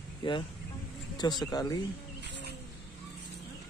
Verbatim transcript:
Ya, jos sekali.